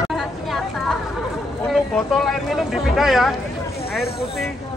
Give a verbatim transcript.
Untuk botol air minum dipindah ya. Air putih